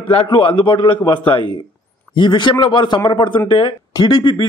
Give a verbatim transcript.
ప్లాట్లు అందుబాటులోకి వస్తాయి. ఈ విషయంలో వారు సంబరపడుతుంటే టీడీపీ